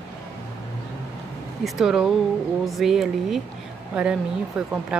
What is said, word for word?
Estourou o Z ali para mim, foi comprar